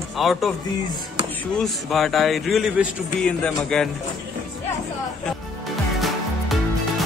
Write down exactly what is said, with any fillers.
out of these shoes, but I really wish to be in them again.